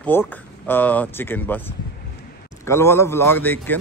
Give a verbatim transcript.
Pork chicken बस। कल वाला व्लॉग देख के